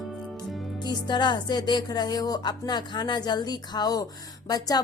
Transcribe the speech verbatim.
किस तरह से देख रहे हो, अपना खाना जल्दी खाओ। बच्चा